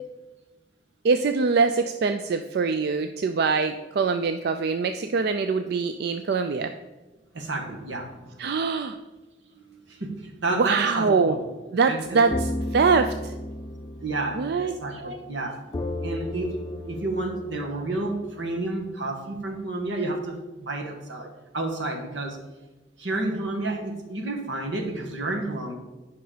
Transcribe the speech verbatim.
Is it less expensive for you to buy Colombian coffee in Mexico than it would be in Colombia? That that is a Wow, law, that's and that's and theft. yeah, What? exactly, yeah. And if if you want the real premium coffee from Colombia, you have to buy it outside outside because here in Colombia, it's you can find it because you're in Colombia.